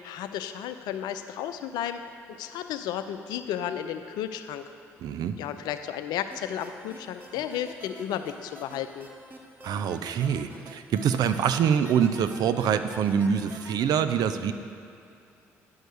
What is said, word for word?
Harte Schalen können meist draußen bleiben und zarte Sorten, die gehören in den Kühlschrank. Mhm. Ja, und vielleicht so ein Merkzettel am Kühlschrank, der hilft, den Überblick zu behalten. Ah, okay. Gibt es beim Waschen und äh, Vorbereiten von Gemüse Fehler, die das Risiko